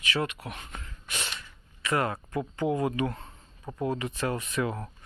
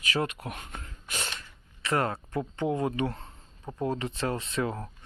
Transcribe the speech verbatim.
чітко. Так, по поводу, по поводу цього всього.